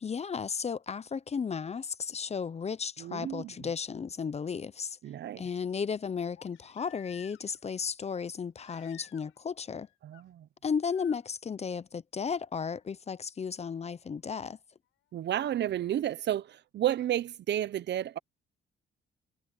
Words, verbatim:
Yeah, so African masks show rich tribal Mm, traditions and beliefs, nice. and Native American pottery displays stories and patterns from their culture. Oh. And then the Mexican Day of the Dead art reflects views on life and death. Wow, I never knew that. So, what makes Day of the Dead